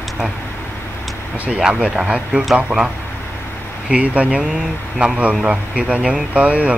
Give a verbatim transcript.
Đây, nó sẽ giảm về trạng thái trước đó của nó. Khi ta nhấn năm phần rồi, khi ta nhấn tới